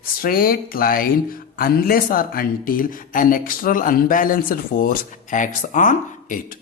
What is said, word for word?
straight line unless or until an external unbalanced force acts on it.